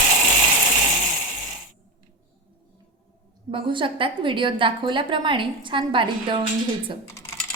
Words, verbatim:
बघू शकतात व्हिडिओत दाखवल्याप्रमाणे छान बारीक दळून घ्यायचं.